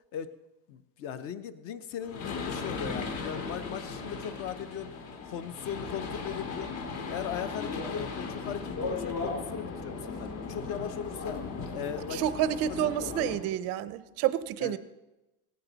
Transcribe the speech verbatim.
Evet, ya ringi, ring senin gibi bir şey oluyor yani. Yani ma maç içinde çok rahat ediyor. Kondisyonu kontrol edebiliyor. Eğer ayak hareketleri çok hareketli olursa kondisyonu bitiriyor bu sefer. Çok yavaş olursa... E, çok hareketli olması da iyi değil yani. Çabuk tükeniyor. Evet.